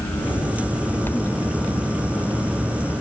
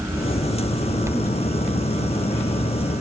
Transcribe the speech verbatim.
(no speech)